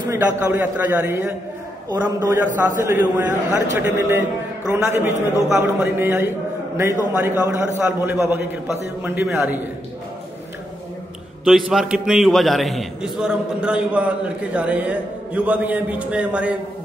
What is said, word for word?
इसमें डाक कावड़ यात्रा जा रही है और हम दो हज़ार सात से लगे हुए हैं। हर छठे महीने कोरोना के बीच में दो कावड़ हमारी नहीं आई, नहीं तो हमारी कावड़ हर साल भोले बाबा की कृपा से मंडी में आ रही है। तो इस बार कितने युवा जा रहे हैं? इस बार हम पंद्रह युवा लड़के जा रहे हैं। युवा भी हैं, बीच में हमारे